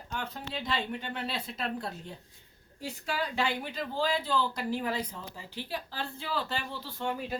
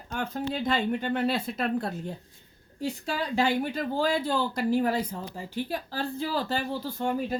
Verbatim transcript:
आप समझिए ढाई मीटर मैंने ऐसे टर्न कर लिया। इसका ढाई मीटर वो है जो कन्नी वाला हिस्सा होता है, ठीक है। अर्ज जो होता है वो तो सौ मीटर